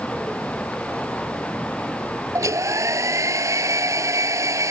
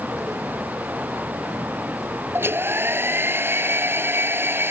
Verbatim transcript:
(no speech)